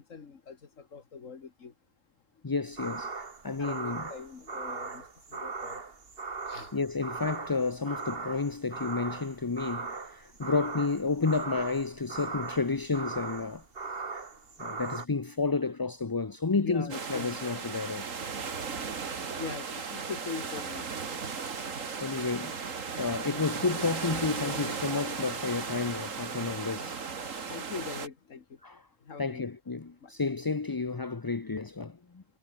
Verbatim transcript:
and cultures across the world with you. Yes, yes. I Thank you for the mean, time uh, discussing about all. yes, in fact, uh, some of the points that you mentioned to me brought me, opened up my eyes to certain traditions and uh, uh, that is being followed across the world. So many things Yeah, which I was not aware of. yeah, it's a cool thing. Anyway, uh, it was good talking to you. Thank you so much uh, for your time, uh, Harpoon, on this. Thank you, David. Thank you. Have a Thank great day. you. You- Bye. Same, same to you. Have a great day as well.